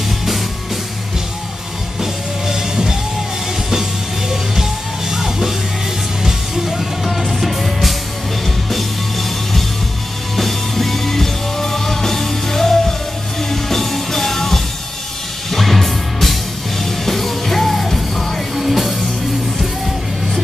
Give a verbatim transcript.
(no speech)